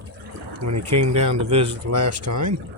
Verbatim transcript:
when he came down to visit the last time.